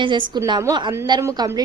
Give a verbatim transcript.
చేసేసుకున్నాము అందరము కంప్లీట్